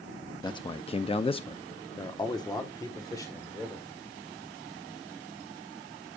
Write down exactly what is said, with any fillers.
That's why I came down this way. There are always a lot of people fishing in the river.